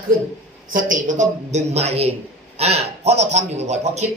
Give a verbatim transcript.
ขึ้นสติมันก็ดึงมาเองอ่าเพราะเราทำอยู่บ่อยๆพอคิด